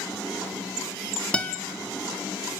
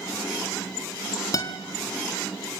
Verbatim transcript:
(no speech)